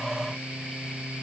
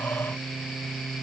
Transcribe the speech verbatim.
(no speech)